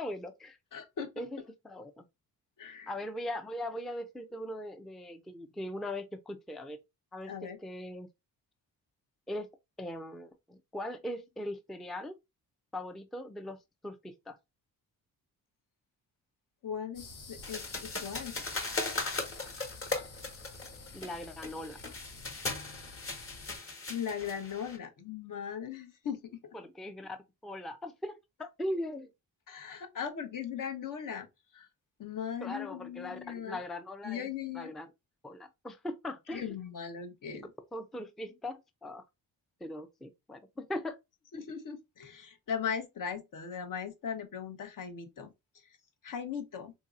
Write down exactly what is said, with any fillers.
bueno. Ese sí está bueno. A ver, voy a, voy a, voy a decirte uno de, de- que, que una vez yo escuché, a ver, a ver A si ver. este es, em, ¿cuál es el cereal favorito de los surfistas? ¿Cuál es, es, es cuál? La granola. La granola. Madre. Porque es granola. Ah, porque es granola. Madre Claro, porque la, gran- la mía. granola Ya, es ya, la ya. granola. Qué malo que es. Son surfistas, ah, pero sí, bueno. La maestra, esto, de la maestra le pregunta a Jaimito. Jaimito,